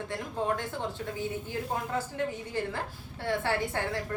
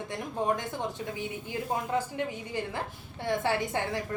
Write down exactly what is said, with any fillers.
borders കുറച്ചുകൂടെ വീതി ഈ ഒരു കോൺട്രാസ്റ്റിൻ്റെ വീതി വരുന്ന സാരീസ് ആയിരുന്നു എപ്പോഴും